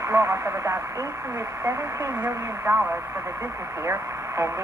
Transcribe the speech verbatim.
loss of about eight hundred seventeen million dollars for the business year ending